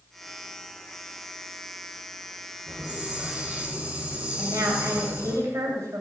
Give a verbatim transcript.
And now add in baby curd with